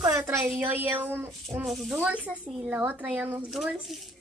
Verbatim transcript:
Pero trae, yo llevo un, unos dulces y la otra ya unos dulces.